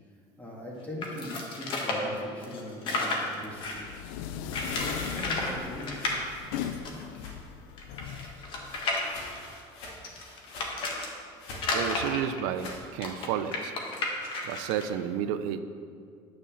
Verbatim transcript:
Uh, I tend to The series by Ken Follett that sets in the Middle Ages.